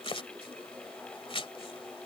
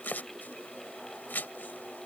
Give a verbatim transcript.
(no speech)